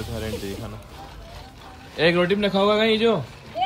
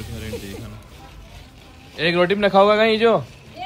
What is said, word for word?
एक रोटी में खाओगा कहीं जो